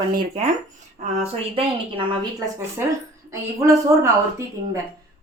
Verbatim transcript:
பண்ணியிருக்கேன். ஸோ இதான் இன்றைக்கி நம்ம வீட்டில் ஸ்பெஷல். இவ்வளோ சோறு நான் ஒருத்தி திம்பேன்.